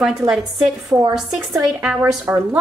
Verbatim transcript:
going to let it sit for six to eight hours or longer.